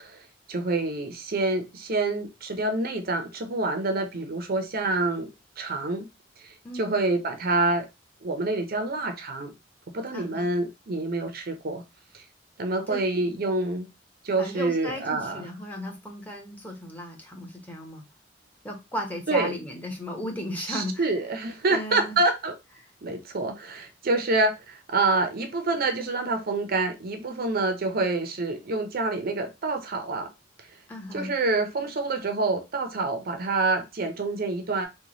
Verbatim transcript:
就会先先吃掉内脏，吃不完的呢，比如说像肠，就嗯。会把它我们那里叫腊肠，我不知道你啊。们你有没有吃过，咱们就会用就把肉是塞进去，呃然后让它风干做成腊肠，是这样吗？要挂在家里对。面的什么屋顶上，是，嗯。没错，就是，呃，一部分呢就是让它风干，一部分呢就会是用家里那个稻草啊，就啊哈。是丰收了之后，稻草把它剪中间一段